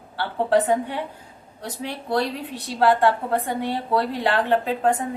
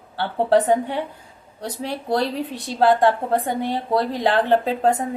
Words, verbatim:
आपको पसंद है, उसमें कोई भी फिशी बात आपको पसंद नहीं है, कोई भी लाग लपेट पसंद नहीं